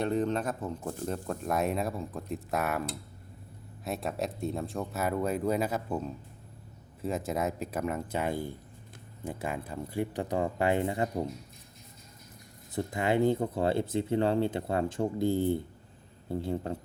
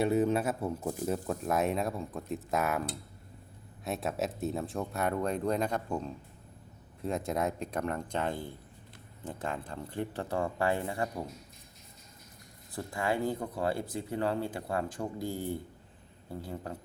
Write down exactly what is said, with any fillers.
อย่าลืมนะครับผมกดเลือกกดไลค์นะครับผมกดติดตามให้กับแอดตีนำโชคพารวยด้วยนะครับผมเพื่อจะได้เป็นกำลังใจในการทำคลิปต่อๆไปนะครับผมสุดท้ายนี้ก็ขอ เอฟ ซี พี่น้องมีแต่ความโชคดีเฮงๆปัง